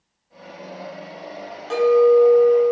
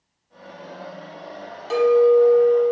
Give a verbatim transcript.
(no speech)